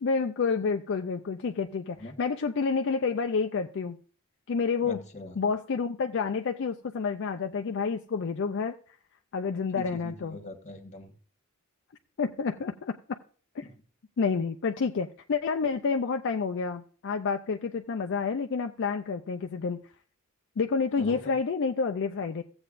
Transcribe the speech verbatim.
बिल्कुल बिल्कुल बिल्कुल, ठीक है ठीक है। है ना। मैं भी छुट्टी लेने के लिए कई बार यही करती हूँ कि मेरे वो अच्छा। बॉस के रूम तक जाने तक ही उसको समझ में आ जाता है कि भाई इसको भेजो घर, अगर जिंदा जी जी रहना जी है जी, तो। हो जाता है एकदम। नहीं नहीं, पर ठीक है। नहीं यार, मिलते हैं, बहुत टाइम हो गया। आज बात करके तो इतना मजा आया, लेकिन अब प्लान करते हैं किसी दिन। देखो, नहीं तो ये चलो फिर। फ्राइडे, नहीं तो अगले फ्राइडे।